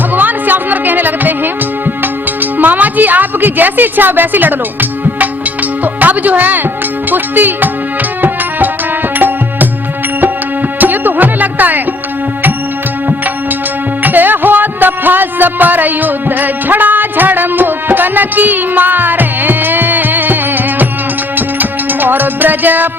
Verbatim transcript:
भगवान श्याम सुंदर कहने लगते हैं, मामा जी आपकी जैसी इच्छा वैसी लड़ लो। तो अब जो है कुश्ती ये तो होने लगता है। ए हो तफस पर युद्ध झड़ा झड़ मुक्कन की मारे और ब्रज